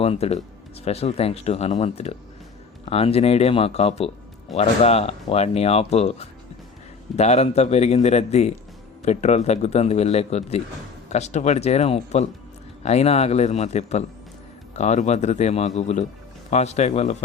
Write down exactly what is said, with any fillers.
హనుమంతుడు, special thanks to హనుమంతుడు. ఆంజనేయుడే మా కాపు, వరదా వాడిని ఆపు. దారంతా పెరిగింది రద్దీ, పెట్రోల్ తగ్గుతుంది వెళ్ళే కొద్దీ. కష్టపడి చేరాం ఉప్పల్, అయినా ఆగలేదు మా తిప్పలు. కారు భద్రతే మా గుబులు, ఫాస్టాగ్ వల్ల